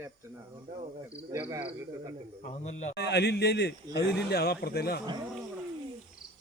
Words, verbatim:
അതില്ല അതിലില്ല അതപ്പുറത്തേല